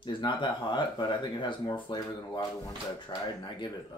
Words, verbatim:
is not that hot, but I think it has more flavor than a lot of the ones I've tried, and I give it